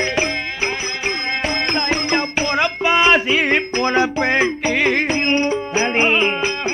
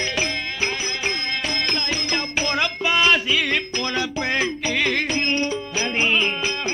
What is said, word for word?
புறப்பாசி புறப்பேட்டி